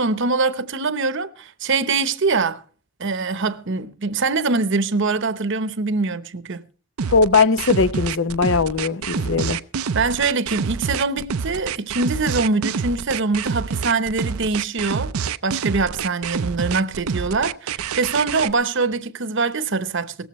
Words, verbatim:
Onu tam olarak hatırlamıyorum. Şey değişti ya. E, ha- sen ne zaman izlemiştin bu arada, hatırlıyor musun bilmiyorum çünkü. O ben lisedeyken izledim. Bayağı oluyor izleyeli. Ben şöyle ki ilk sezon bitti. İkinci sezon muydu? Üçüncü sezon muydu? Hapishaneleri değişiyor. Başka bir hapishaneye bunları naklediyorlar. Ve sonra o başroldeki kız vardı ya, sarı saçlı